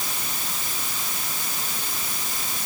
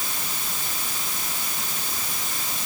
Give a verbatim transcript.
(no speech)